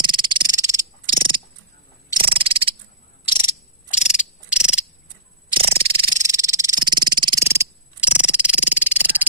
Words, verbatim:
(no speech)